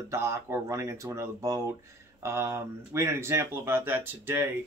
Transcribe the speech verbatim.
the dock or running into another boat. Um, we had an example about that today.